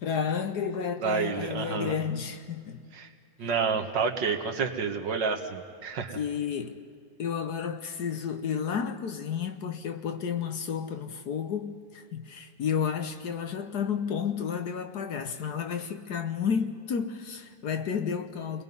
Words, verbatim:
Pra Angra e vai pra até ilha. Praia Aham. Grande. Não, tá ok, com certeza, eu vou olhar assim. Que eu agora preciso ir lá na cozinha porque eu botei uma sopa no fogo e eu acho que ela já está no ponto lá de eu apagar, senão ela vai ficar muito, vai perder o caldo.